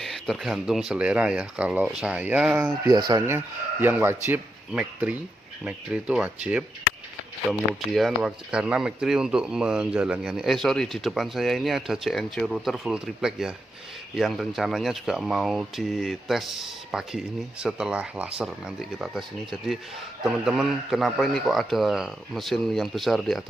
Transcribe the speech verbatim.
tergantung selera ya. Kalau saya biasanya yang wajib Mac tiga, Mac tiga itu wajib. Kemudian karena Mac tiga untuk menjalankan eh sorry di depan saya ini ada C N C router full triplek ya, yang rencananya juga mau dites pagi ini setelah laser, nanti kita tes ini. Jadi teman-teman, kenapa ini kok ada mesin yang besar di atas